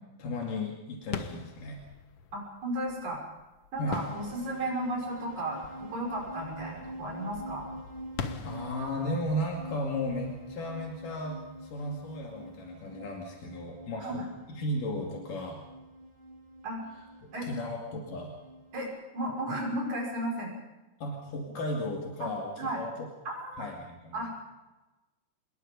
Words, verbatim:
たまに行ったりしますね。あ、本当ですか。なんかおすすめの場所とか、ここ良かったみたいなとこありますか？ああ、でもなんかもうめちゃめちゃそらそうやろみたいな感じなんですけど、まあ、北海道とかあ、沖え、縄とか、え、もう、もう一回もう一回すいません。あ、北海道とかあ、沖縄とか、はい。はいはいはい。あ、